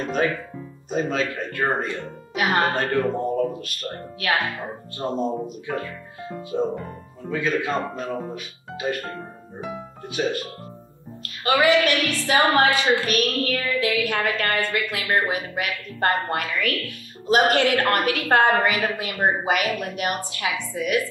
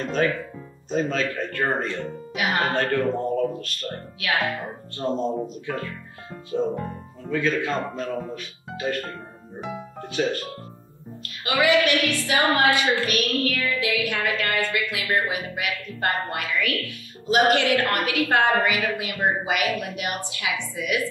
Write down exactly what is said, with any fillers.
They they make a journey of it, uh-huh. and they do them all over the state. Yeah. Or some all over the country. So when we get a compliment on this tasting room, it says something. Well, Rick, thank you so much for being here. There you have it, guys. Rick Lambert with Red fifty-five Winery, located on fifty-five Miranda Lambert Way in Lindale, Texas.